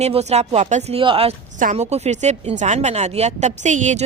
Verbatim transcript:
ने वो श्राप वापस लिया और सामो को फिर से इंसान बना दिया, तब से ये जो